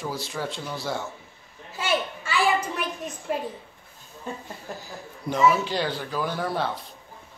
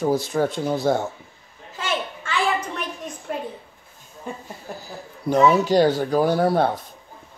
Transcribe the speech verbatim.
So it's stretching those out. Hey, I have to make this pretty. No one cares. They're going in our mouth.